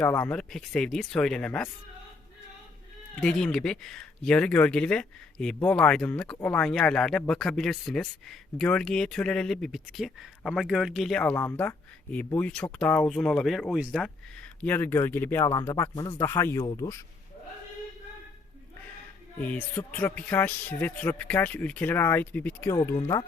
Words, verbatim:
alanları pek sevdiği söylenemez. Dediğim gibi yarı gölgeli ve e, bol aydınlık olan yerlerde bakabilirsiniz. Gölgeye tölereli bir bitki ama gölgeli alanda e, boyu çok daha uzun olabilir. O yüzden yarı gölgeli bir alanda bakmanız daha iyi olur. E, subtropikal ve tropikal ülkelere ait bir bitki olduğundan